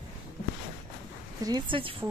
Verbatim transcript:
тридцать фунтов.